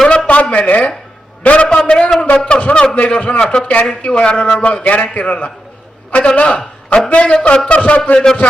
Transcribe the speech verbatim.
develop ಆದ ಮೇಲೆ develop ಆದ್ಮೇಲೆ ಒಂದು ಹತ್ತು ವರ್ಷ ಹದಿನೈದು ವರ್ಷ ಅಷ್ಟೊತ್ತು ಗ್ಯಾರಂಟಿ ಗ್ಯಾರಂಟಿ ಇರಲ್ಲ ಅದಲ್ಲ ಹದಿನೈದು ಹತ್ತು ವರ್ಷ ಹದಿನೈದು ವರ್ಷ